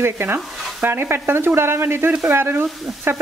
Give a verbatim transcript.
വെക്കണം. വേണമെങ്കിൽ പെട്ടെന്ന് ചൂടാറാൻ വേണ്ടിയിട്ട് ഒരു വേറൊരു